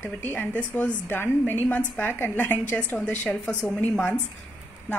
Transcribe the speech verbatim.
activity, and this was done many months back and lying just on the shelf for so many months. Now